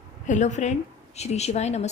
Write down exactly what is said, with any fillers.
Hello friend, Shri शिवाय नमस्ते।